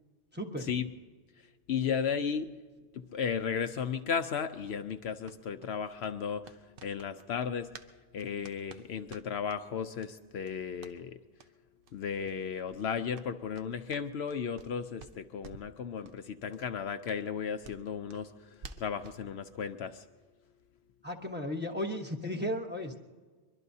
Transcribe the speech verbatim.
Súper. Sí, y ya de ahí eh, regreso a mi casa y ya en mi casa estoy trabajando en las tardes, eh, entre trabajos este, de Outlier, por poner un ejemplo, y otros este, con una como empresita en Canadá que ahí le voy haciendo unos trabajos en unas cuentas. Ah, qué maravilla. Oye, y si te dijeron, oye,